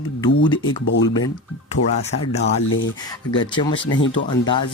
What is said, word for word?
दूध एक बाउल में थोड़ा सा डाल लें, अगर चम्मच नहीं तो अंदाज